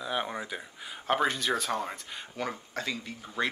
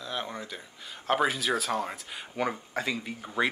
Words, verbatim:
That one right there. Operation Zero Tolerance. One of, I think, the greatest